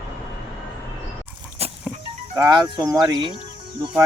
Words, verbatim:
काल सोमवारी दुपारी